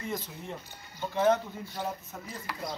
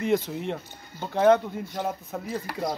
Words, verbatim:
ਦੀ ਸੂਈ ਆ ਬਕਾਇਆ ਤੁਸੀਂ ਇਨਸ਼ਾਅੱਲਾ ਤਸੱਲੀ ਅਸੀਂ ਕਰਾ